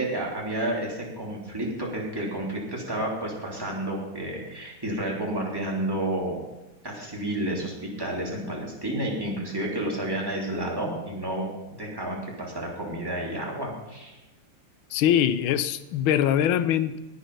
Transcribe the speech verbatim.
eh, había ese conflicto, que, que el conflicto estaba pues pasando, que Israel bombardeando casas civiles, hospitales en Palestina, e inclusive que los habían aislado y no dejaban que pasara comida y agua. Sí, es verdaderamente